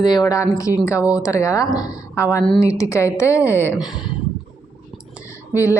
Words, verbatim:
తేవడానికి ఇంకా పోతారు కదా, అవన్నిటికైతే వీళ్ళ